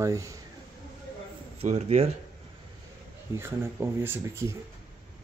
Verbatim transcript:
My voordeur. Hier gaan ek alweer 'n bietjie